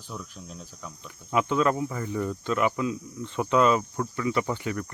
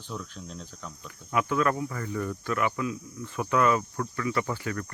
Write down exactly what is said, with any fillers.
संरक्षण देण्याचं काम करतो. आता जर आपण पाहिलं तर आपण स्वतः फूटप्रिंट तपासले